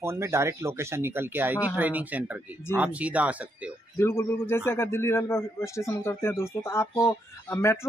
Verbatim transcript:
Phone में direct location निकल के आएगी हाँ, ट्रेनिंग हाँ, सेंटर की, आप सीधा आ सकते हो। बिल्कुल बिल्कुल, जैसे अगर दिल्ली रेलवे स्टेशन उतरते हैं दोस्तों तो आपको मेट्रो